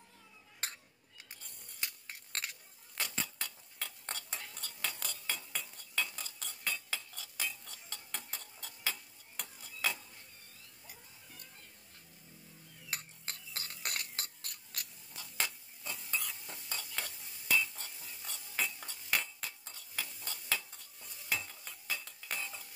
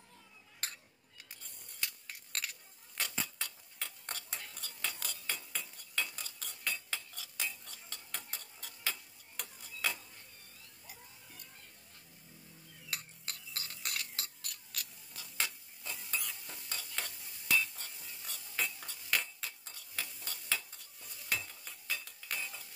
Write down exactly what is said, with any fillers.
(no speech)